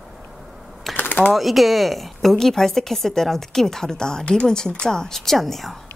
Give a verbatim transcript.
어, 이게 여기 발색했을 때랑 느낌이 다르다. 립은 진짜 쉽지 않네요.